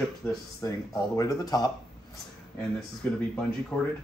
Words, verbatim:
Shipped this thing all the way to the top, and this is going to be bungee corded